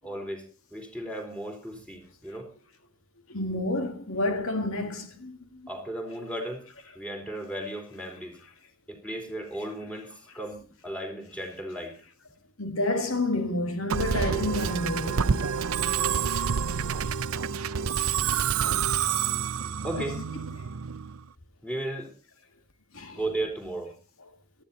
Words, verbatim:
always. We still have more to see, you know. More? What come next? After the moon gardens, we enter a valley of memories, a place where old moments come alive in a gentle light. That sound emotional, but I think I'm ready. Okay, we will go there tomorrow.